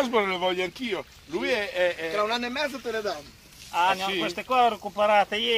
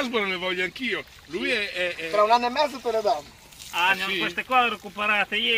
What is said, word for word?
le voglio anch'io. Lui è, è, è... Tra un anno e mezzo te le dà. Ah, ah sì? Queste qua le ho recuperate ieri.